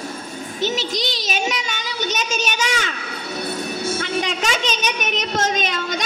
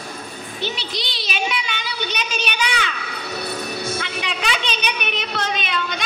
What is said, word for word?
இன்னைக்கு என்ன நானும் உங்களுக்கு தெரியாதா? அந்த அக்காக்கு எங்க தெரிய போகுது? அவங்க